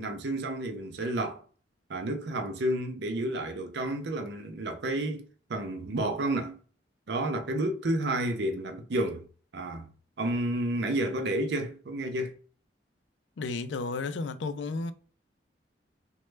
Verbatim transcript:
Nằm xương xong thì mình sẽ lọc à, nước hầm xương để giữ lại độ trong, tức là mình lọc cái phần bọt không nè. Đó là cái bước thứ hai về làm nước dùng. À, ông nãy giờ có để ý chưa, có nghe chưa? Để ý rồi, nói chung là tôi cũng